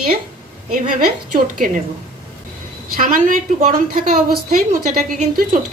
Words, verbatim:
দিয়ে এইভাবে চটকে নেব। সামান্য একটু গরম থাকা অবস্থায় মোচাটাকে কিন্তু চটকে